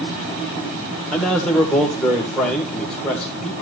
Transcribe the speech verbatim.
And as they were both very frank and expressed